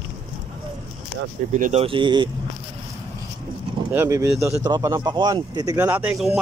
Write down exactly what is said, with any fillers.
Yan, bibili daw si Yan, bibili daw si tropa ng pakuan. Titignan natin kung